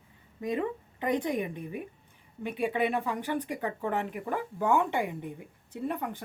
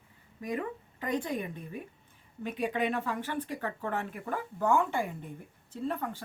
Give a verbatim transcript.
మీరు ట్రై చేయండి. ఇవి మీకు ఎక్కడైనా ఫంక్షన్స్కి కట్టుకోవడానికి కూడా బాగుంటాయండి. ఇవి చిన్న ఫంక్షన్